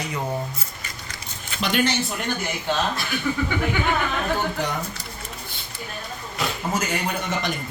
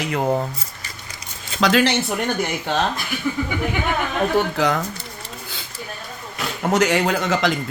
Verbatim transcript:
Ayo. Mother na insulin na di ay ka? Utod ka? Amo di ay wala kang gapalimbi.